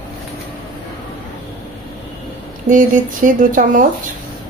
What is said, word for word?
দিয়ে দিচ্ছি দু চামচ